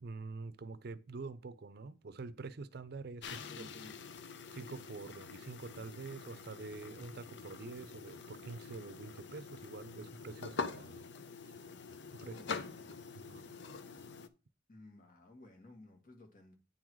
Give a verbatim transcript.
Mm, como que duda un poco, ¿no? Pues el precio estándar es esto de que cinco por veinticinco tal vez, o hasta de un taco por diez o de, por quince o veinte pesos, igual es un precio aceptable. Un precio. Mm, Ah, bueno, no, pues lo ten-